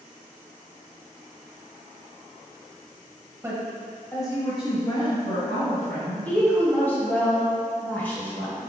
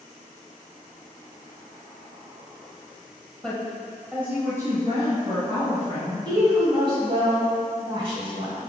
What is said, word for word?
But as you were too grand for our friend. He who loves well lashes well.